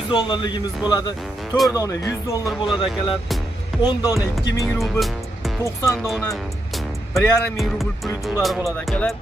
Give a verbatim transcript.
yuz dollarligimiz bo'ladi. to'rt dona yuz dollar bo'ladi akalar. o'n dona ikki ming rubl, to'qson dona bir yarim ming rubl pul to'lari bo'ladi akalar.